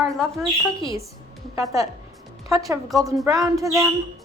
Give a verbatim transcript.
Our lovely cookies. We've got that touch of golden brown to them.